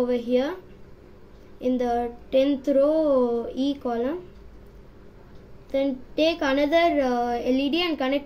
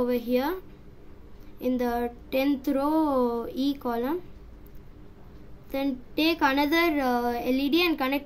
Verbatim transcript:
over here in the tenth row E column. Then take another uh, L E D and connect